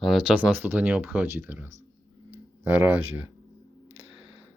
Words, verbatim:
Ale czas nas tutaj nie obchodzi teraz. Na razie.